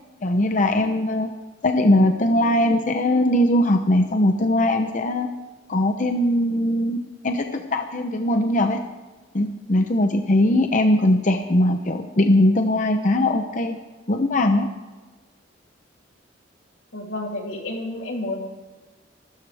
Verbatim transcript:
Kiểu như là em ờ, xác định là tương lai em sẽ đi du học này, xong rồi tương lai em sẽ có thêm, em sẽ tự tạo thêm cái nguồn thu nhập ấy. Đấy, nói chung là chị thấy em còn trẻ mà kiểu định hướng tương lai khá là ok, vững vàng ấy. Vâng, vâng, tại vì em em muốn